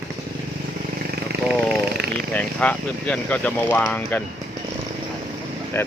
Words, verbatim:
แล้วก็มีแผงพระเพื่อนๆก็จะมาวางกัน